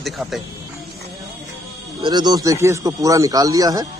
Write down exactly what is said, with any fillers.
दिखाते हैं। मेरे दोस्त देखिए इसको पूरा निकाल लिया है।